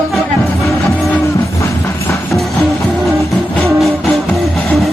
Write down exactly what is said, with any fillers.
(no speech)